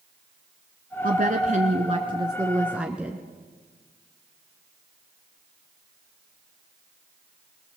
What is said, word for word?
I'll bet a penny you liked it as little as I did.